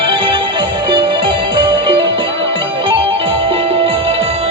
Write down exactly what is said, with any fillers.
(no speech)